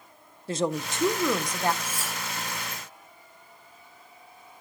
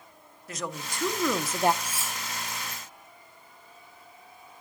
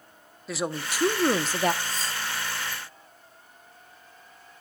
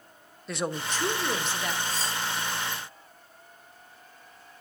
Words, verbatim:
There's only two rooms, so that